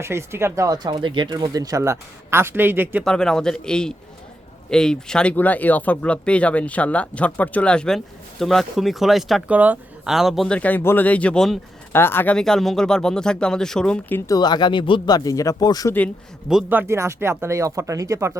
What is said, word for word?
সেই স্টিকার দেওয়া আছে আমাদের গেটের মধ্যে, ইনশাল্লাহ আসলেই দেখতে পারবেন আমাদের এই এই শাড়িগুলা, এই অফারগুলো পেয়ে যাবেন ইনশাল্লাহ। ঝটপট চলে আসবেন, তোমরা খুবই খোলা স্টার্ট করো। আর আমার বোনদেরকে আমি বলে দিই যে বোন, আগামীকাল মঙ্গলবার বন্ধ থাকবে আমাদের শোরুম, কিন্তু আগামী বুধবার দিন, যেটা পরশু দিন, বুধবার দিন আসলে আপনারা এই অফারটা নিতে পারতেন।